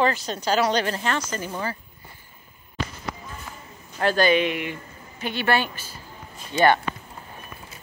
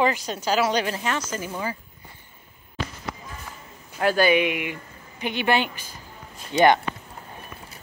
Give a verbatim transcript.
Since I don't live in a house anymore. Are they piggy banks? Yeah.